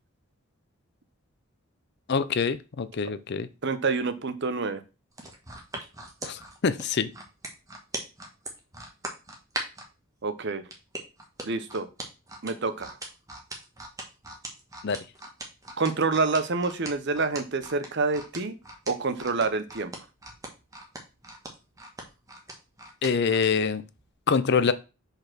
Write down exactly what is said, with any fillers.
Ok, ok, ok. Treinta y uno punto nueve. Sí. Ok, listo. Me toca. Dale. ¿Controlar las emociones de la gente cerca de ti o controlar el tiempo? Eh, controla.